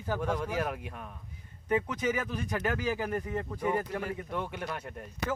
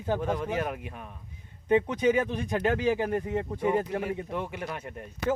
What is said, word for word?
ਉਹਦਾ ਵਧੀਆ ਰਲ ਗਈ। ਹਾਂ ਤੇ ਕੁਝ ਏਰੀਆ ਤੁਸੀਂ ਛੱਡਿਆ ਵੀ ਹੈ ਕਹਿੰਦੇ ਸੀਗੇ, ਕੁਝ ਏਰੀਆ ਜਮਾ ਨਹੀਂ ਕੀਤਾ। ਦੋ ਕਿੱਲੇ ਥਾਂ ਛੱਡਿਆ ਜੀ।